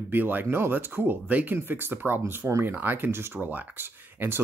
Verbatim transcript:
be like, no, that's cool. They can fix the problems for me and I can just relax. And so